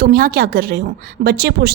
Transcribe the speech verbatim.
तुम यहाँ क्या कर रहे हो? बच्चे पूछते